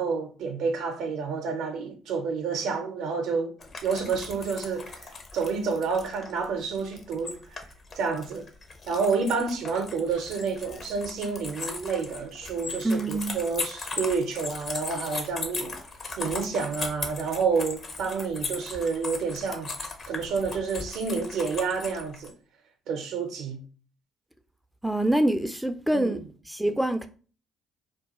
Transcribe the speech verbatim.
后点杯咖啡，然后在那里坐个一个下午，然后就有什么书就是走一走，然后看拿本书去读这样子。然后我一般喜欢读的是那种身心灵类的书，就是比如说 spiritual 啊，然后还有这样冥想啊，然后帮你就是有点像怎么说呢，就是心灵解压那样子的书籍。哦，那你是更习惯